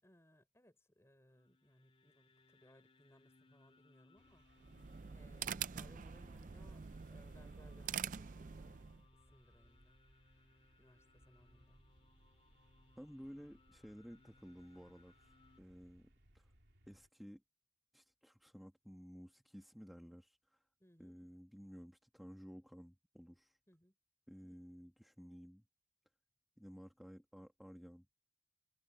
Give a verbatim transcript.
Eee, evet, eee, yani Yunan'ın tabii aylık dinlenmesini falan bilmiyorum ama eee Dario Moreno'yla eee, benzer yapıda isimdi benim de üniversite zamanında. Ben böyle şeylere takıldım bu aralar. Ee, eski işte Türk sanat musikisi mi derler? Hı Ee, hı. bilmiyorum işte Tanju Okan olur. Hı hı. Hı hı. Ee, düşüneyim. Yine Mark Ay- Ar- Aryan.